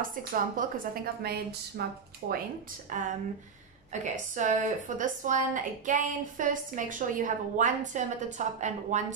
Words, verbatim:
Last example, because I think I've made my point. Um, okay, so for this one, again, first make sure you have a one term at the top and one